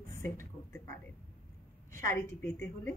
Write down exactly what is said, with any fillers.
Set করতে পারেন। শাড়িটি পেতে হলে